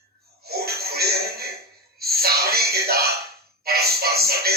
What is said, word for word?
होठ खुले होंगे, सामने के दांत परस्पर सटे